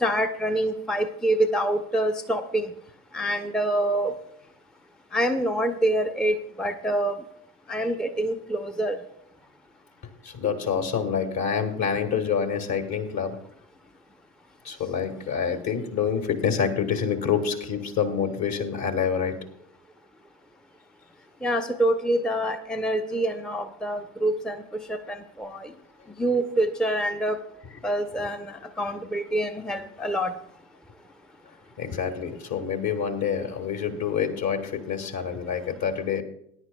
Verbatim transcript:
start running five k without uh, stopping, and uh, I am not there yet, but uh, I am getting closer. So that's awesome. Like I am planning to join a cycling club. So like I think doing fitness activities in groups keeps the motivation alive, right? Yeah, so totally the energy and of the groups and push up and for you future and uh, pulse and accountability and help a lot. Exactly. So maybe one day we should do a joint fitness challenge, like a thirty day